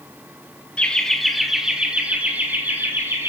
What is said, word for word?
(no speech)